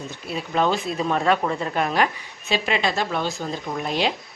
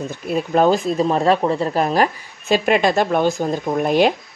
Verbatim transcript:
வந்திருக்கு. இதுக்கு ப்ளவுஸ் இது மாதிரி தான் கொடுத்துருக்காங்க. செப்பரேட்டாக தான் ப்ளவுஸ் வந்திருக்கு உள்ளேயே.